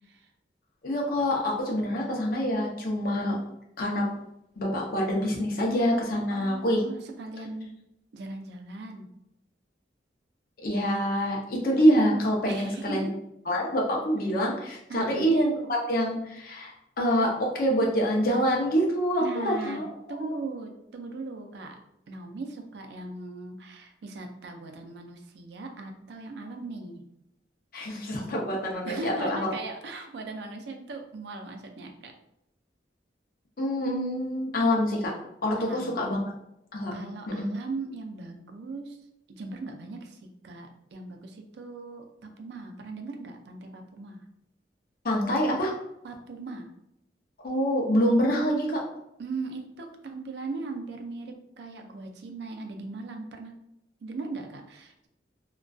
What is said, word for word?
Iya, Kak, aku sebenarnya ke sana ya cuma karena bapakku ada bisnis aja ke sana. Aku ik Oh, sekalian jalan-jalan. ya itu dia, kalau pengen sekalian jalan, bapakku bilang cariin tempat yang, eee, oke buat jalan-jalan gitu, aku nggak Nah, tahu. tunggu tunggu dulu, Kak. Naomi suka yang wisata buatan manusia atau yang alam nih? Wisata buatan manusia atau alam. Kayak buatan manusia tuh mall maksudnya, Kak? Mmm, alam sih, Kak. Ortuku Alam. suka banget alam, Kalau mhm. alam yang bagus, Jember nggak banyak sih, Kak. Yang bagus itu Papuma. Pernah dengar nggak Pantai Papuma? Pantai apa? Papuma. Oh, belum pernah lagi, Kak. Hmm, itu tampilannya hampir mirip kayak Gua Cina yang ada di Malang. Pernah dengar nggak, Kak?